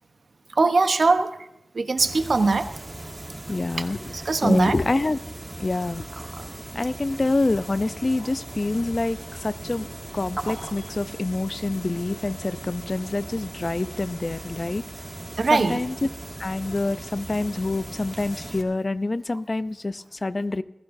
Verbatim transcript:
Oh, yeah, sure. We can speak on that, Yeah. discuss on that. Like I have yeah. And I can tell honestly it just feels like such a complex mix of emotion, belief and circumstance that just drive them there, right? Right. Sometimes it's anger, sometimes hope, sometimes fear, and even sometimes just sudden regret.